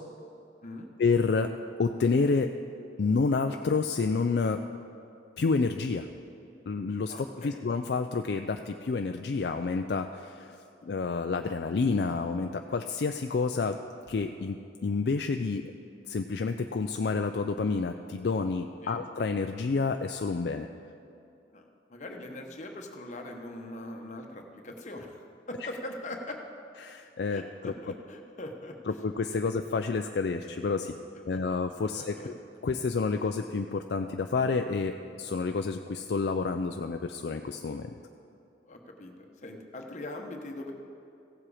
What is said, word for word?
Mh. per ottenere non altro se non più energia. L lo sforzo Okay. fisico non fa altro che darti più energia, aumenta, uhm, l'adrenalina, aumenta qualsiasi cosa che in invece di semplicemente consumare la tua dopamina, ti doni Sì. altra energia, è solo un bene. Eh, magari l'energia per scrollare con una un'altra applicazione. Eh, purtroppo purtroppo in queste cose è facile scaderci, però sì, ehm, forse q queste sono le cose più importanti da fare e sono le cose su cui sto lavorando sulla mia persona in questo momento. Ho capito. Senti, altri ambiti dove